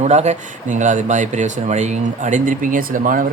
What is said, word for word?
ஊடாக நீங்கள் அது மாதிரி பிரயோசனம் அடை அடைந்திருப்பீங்க. சில மாணவர்கள்